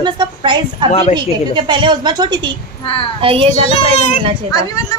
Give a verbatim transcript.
इसका प्राइस अभी ठीक है क्योंकि पहले उस्मा छोटी थी। हाँ। ये ज्यादा प्राइस में मिलना चाहिए।